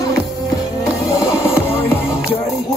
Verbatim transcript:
Dirty.